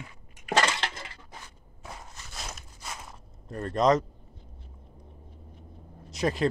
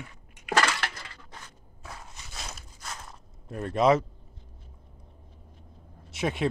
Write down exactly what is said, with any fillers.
There we go. Check him.